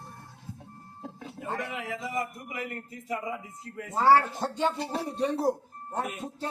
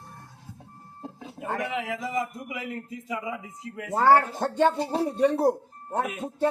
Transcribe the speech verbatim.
తీస్తాడు రా డిస్కి వాడు డెంగు వాడు